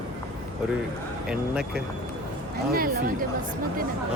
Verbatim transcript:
ഒരു എണ്ണയൊക്കെ ആ ഒരു ഫീൽ